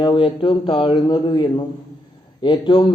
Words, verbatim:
ഏറ്റവും താഴ്ന്നത് എന്നും ഏറ്റവും